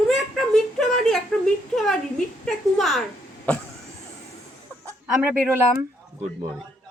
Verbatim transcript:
তুমি একটা মিথ্যাবাদী, একটা মিথ্যাবাদী, মিথ্যা কুমার। আমরা বেরোলাম। Good morning.